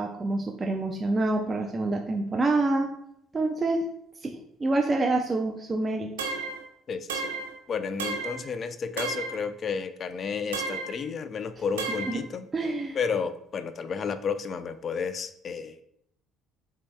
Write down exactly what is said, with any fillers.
como súper emocionado por la segunda temporada. Entonces, sí, igual se le da su, su mérito. Sí, sí, sí. Bueno, entonces en este caso creo que gané esta trivia, al menos por un puntito. Pero bueno, tal vez a la próxima me podés... Eh,